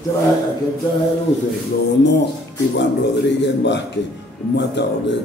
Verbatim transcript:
Trae, a que trae luces, lo donó Iván Rodríguez Vázquez, un matador de